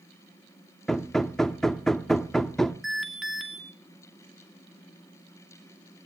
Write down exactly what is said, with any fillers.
(no speech)